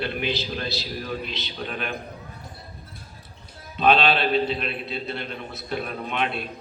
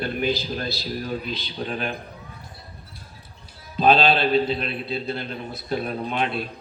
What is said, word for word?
ಪರಮೇಶ್ವರ ಶಿವಯೋಗೀಶ್ವರರ ಪಾದಾರ ಬಿಂದುಗಳಿಗೆ ದೀರ್ಘದಂಡ ನಮಸ್ಕಾರಗಳನ್ನು ಮಾಡಿ